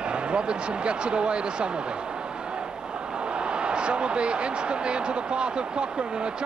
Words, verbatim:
And Robinson gets it away to Somerby. Somerby instantly into the path of Cochrane, and a